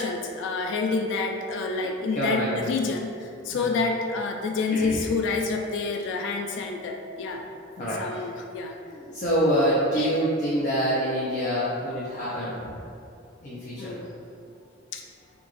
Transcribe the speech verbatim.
uh, held in that uh, like in You're that right. region, so Hmm. that uh, the Gen Zs who raised up their uh, hands and uh, yeah, All right. some yeah. So, uh, do you think that in India would it happen in future? Hmm.